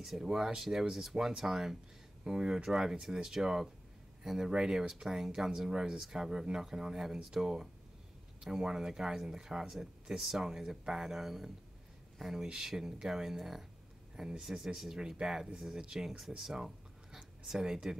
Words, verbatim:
He said, well, actually there was this one time when we were driving to this job and the radio was playing Guns N' Roses cover of Knocking on Heaven's Door, and one of the guys in the car said, this song is a bad omen and we shouldn't go in there, and this is this is really bad, this is a jinx, this song. So they didn't.